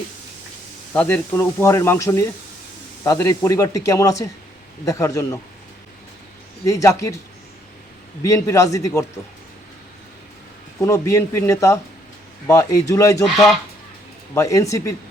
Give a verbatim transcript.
তাদের কোনো উপহারের মাংস নিয়ে তাদের এই পরিবারটি কেমন আছে দেখার জন্য। এই জাকির বিএনপি রাজনীতি করত, কোনো বিএনপির নেতা বা এই জুলাই যোদ্ধা বা এনসিপির